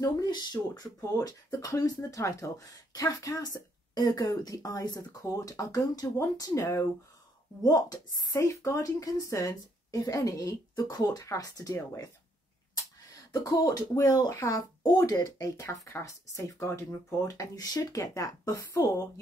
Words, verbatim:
normally a short report. The clues in the title. Kafkas, ergo the eyes of the court, are going to want to know what safeguarding concerns, if any, the court has to deal with. The court will have ordered a Kafkas safeguarding report, and you should get that before you